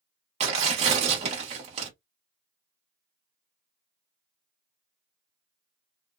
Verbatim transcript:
(no speech)